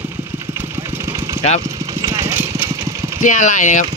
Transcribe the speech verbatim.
ครับเสียอะไรนะครับ